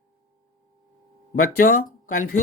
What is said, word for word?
बच्चों कंफ्यूज